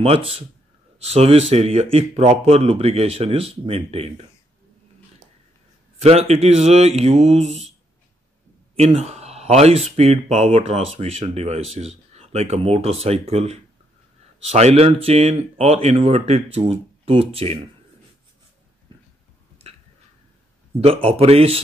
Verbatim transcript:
much service area if proper lubrication is maintained. Friends, it is uh, used in high speed power transmission devices like a motorcycle, silent chain or inverted tooth chain. The operation